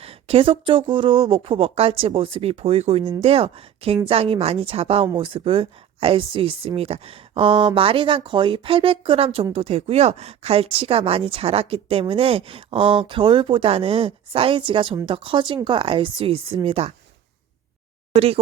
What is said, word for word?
계속적으로 목포 먹갈치 모습이 보이고 있는데요. 굉장히 많이 잡아온 모습을 알 수 있습니다. 어, 마리당 거의 팔백 그램 정도 되고요. 갈치가 많이 자랐기 때문에 어, 겨울보다는 사이즈가 좀 더 커진 걸 알 수 있습니다. 그리고